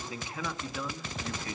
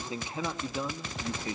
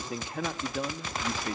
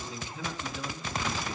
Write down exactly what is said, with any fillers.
then cannot be done, you